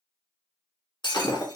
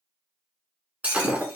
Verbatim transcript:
(no speech)